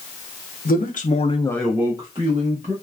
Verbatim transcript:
The next morning I awoke feeling